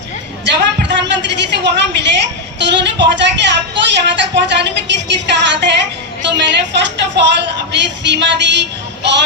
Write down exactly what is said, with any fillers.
जब आप प्रधानमंत्री जी से वहाँ मिले तो उन्होंने पहुँचा कि आपको यहाँ तक पहुँचाने में किस किस का हाथ है, तो मैंने फर्स्ट ऑफ ऑल अपनी सीमा दी और